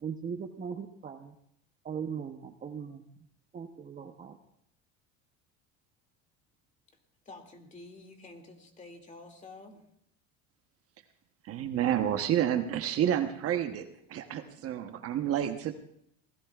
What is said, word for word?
In Jesus' name we pray. Amen. Amen. Thank you, Lord. Doctor D, you came to the stage also. Amen. Well, she done, she done prayed it. So I'm late to